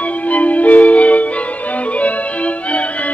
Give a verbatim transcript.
(no speech)